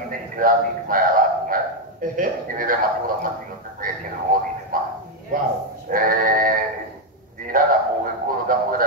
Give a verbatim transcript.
Ciudad Madagascar, que vive Maduro, más no te puede decir el bonito más. Wow. Eh, dirá la mujer, culo,